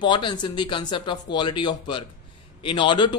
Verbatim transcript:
importance in the concept of quality of work. In order to